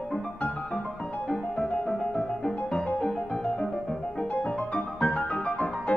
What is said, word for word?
(no speech)